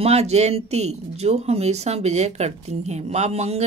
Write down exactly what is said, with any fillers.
माँ जयंती जो हमेशा विजय करती हैं। माँ मंगल